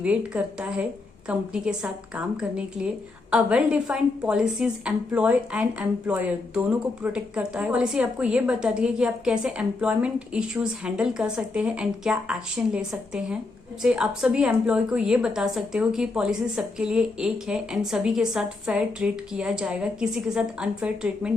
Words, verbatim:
Wait करता है company के साथ काम करने के लिए। A well defined policies employ and employer दोनों को प्रोटेक्ट करता है। पॉलिसी आपको ये बताती है कि आप कैसे एम्प्लॉयमेंट इश्यूज हैंडल कर सकते हैं एंड क्या एक्शन ले सकते हैं। से आप सभी एम्प्लॉय को ये बता सकते हो कि पॉलिसी सबके लिए एक है एंड सभी के साथ फेयर ट्रीट किया जाएगा, किसी के साथ अनफेयर ट्रीटमेंट